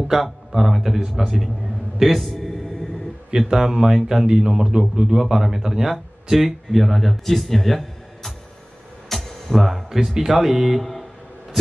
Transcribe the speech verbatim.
buka parameter di sebelah sini. Terus kita mainkan di nomor dua puluh dua parameternya C, biar ada cheese-nya ya. Lah, crispy kali.